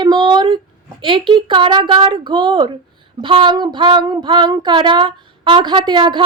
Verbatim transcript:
মোর একই কারাগার ঘোর, ভাং ভাং ভাং কারা, আঘাতে আঘাত